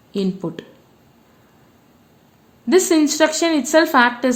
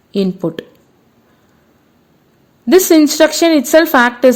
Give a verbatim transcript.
input. This instruction itself acts as